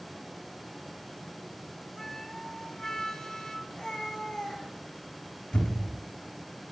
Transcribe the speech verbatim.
(no speech)